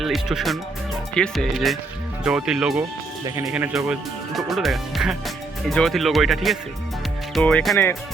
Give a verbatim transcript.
Station, ঠিক আছে। এই যে জগতির লোগো দেখেন, এখানে জগৎ উল্টো উল্টো দেখা এই জগতির লোগো এটা, ঠিক আছে। তো এখানে